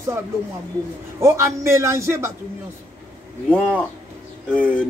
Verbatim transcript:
Ça, l'eau, moi, bon. Oh, à mélanger, bah, tout le monde. Moi, euh,